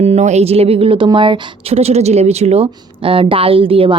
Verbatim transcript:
এই জিলেবিগুলো তোমার ছোট ছোট জিলেবি ছিল, ডাল দিয়ে